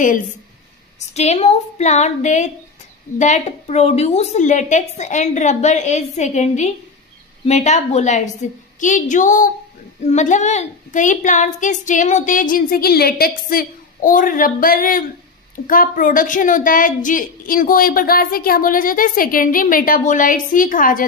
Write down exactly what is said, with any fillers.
cells. Stem of plant that, that produce latex and rubber as secondary metabolites. कि जो मतलब कई plants के स्टेम होते हैं जिनसे कि लेटेक्स और रबर का प्रोडक्शन होता है, इनको एक प्रकार से क्या बोला जाता है, सेकेंडरी मेटाबोलाइट्स ही कहा जाता है.